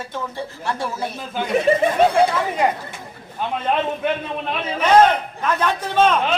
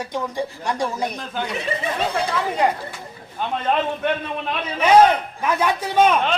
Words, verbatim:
வந்து அந்த உன்னை ஆமா யார் உன் பேர் என்ன உன் ஆளு என்ன நான் தெரியுமா